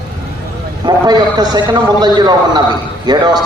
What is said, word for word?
ముప్పై ఒక్క సెకండ్ ముందంజలో ఉన్నవి. ఏడవ